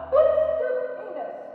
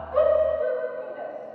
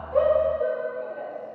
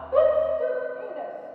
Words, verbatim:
But